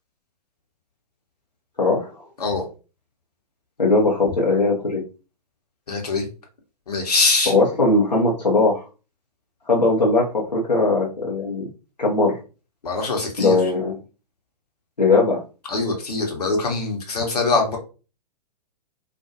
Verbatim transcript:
صح؟ آه. إجابة خاطئة، هي توريه. هي توريه؟ ماشي. هو أصلا محمد صلاح خد أفضل لاعب في أفريقيا يعني كام مرة؟ معرفش بس ده كتير. يعني يا جدع. أيوة كتير، بقاله كام كام سنة بيلعب بقى.